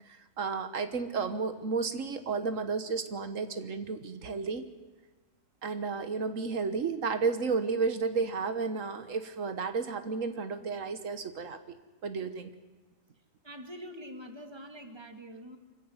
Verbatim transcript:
Uh, I think uh, mo- mostly all the mothers just want their children to eat healthy and uh, you know be healthy. That is the only wish that they have, and uh, if uh, that is happening in front of their eyes, they are super happy. What do you think? Absolutely, mothers are like that, you know.